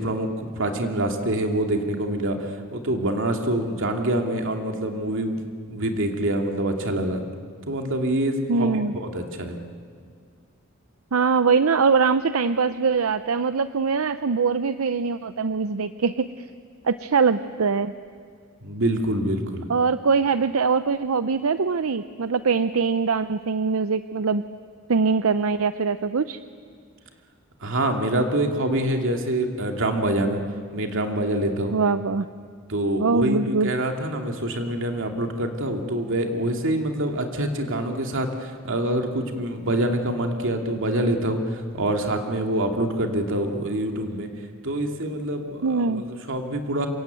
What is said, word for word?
प्रमुख प्राचीन रास्ते हैं वो देखने को मिला। वो तो बनारस तो जान गया मैं, और मतलब मूवी भी देख लिया, मतलब अच्छा लगा। तो मतलब ये हॉबी हम्म। बहुत अच्छा है। हाँ वही ना, और आराम से टाइम पास भी हो जाता है, मतलब तुम्हें ना ऐसा बोर भी फील नहीं होता मूवीज देख के। अच्छा लगता है। बिल्कुल बिल्कुल। और कोई हैबिट और कोई हॉबीज है तुम्हारी, मतलब पेंटिंग, डांसिंग, म्यूजिक, मतलब सिंगिंग करना या फिर ऐसा कुछ? हाँ, मेरा तो एक हॉबी है, जैसे अ, ड्रम बजाना। मैं ड्रम बजा लेता वाह हूँ। वाह। तो ओह वही गुड जो कह गुड। रहा था ना, मैं सोशल मीडिया में अपलोड करता हूँ, तो वै वैसे ही मतलब अच्छे अच्छे गानों के साथ अगर कुछ बजाने का मन किया तो बजा लेता हूँ, और साथ में वो अपलोड कर देता हूँ यूट्यूब में। तो इससे मतलब अ, हम्म। मतलब शौक भी पूरा